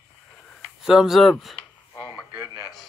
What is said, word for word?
Thumbs up. Oh my goodness.